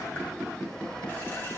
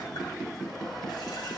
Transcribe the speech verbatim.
(no speech)